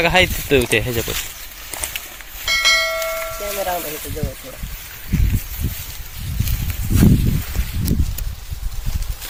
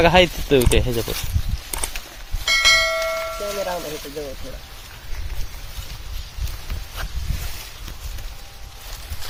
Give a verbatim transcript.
हाय तिथं ते ह्याच्यापासून कॅमेरा आणला इथं जवळ थोडा